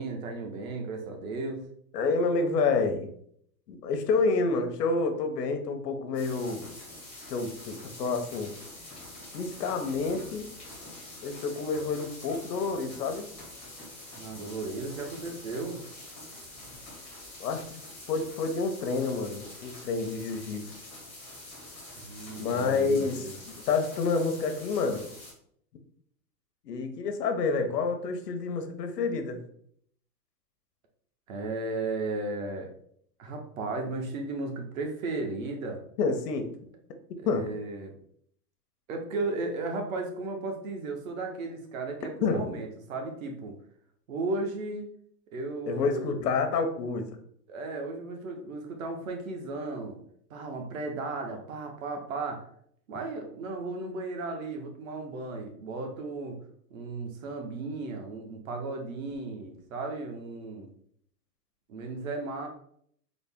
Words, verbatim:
Tá indo bem, graças a Deus. Aí, meu amigo, velho. Estou indo, mano. Estou, tô bem, estou um pouco meio. Estou, estou assim. Fisicamente, eu estou com o meu joelho um pouco dolorido, sabe? Ah, dolorido, o que aconteceu? Acho que foi, foi de um treino, mano. Um treino de jiu-jitsu. Mas. Tá escutando a música aqui, mano. E queria saber, velho, qual é o teu estilo de música preferida? É... Rapaz, meu estilo de música preferida Sim. é... é porque, eu- é- é, rapaz, como eu posso dizer, eu sou daqueles caras que é pro momento, sabe? Tipo, hoje Eu vou eu. escutar tal coisa. É, hoje eu vou, escu- vou escutar um funkzão, pá, uma predada, pá, pá, pá. Mas, não, eu vou no banheiro ali, vou tomar um banho, boto um sambinha, um, um pagodinho, sabe? Um. Menos é mar.